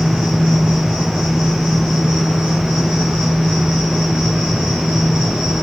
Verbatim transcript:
(no speech)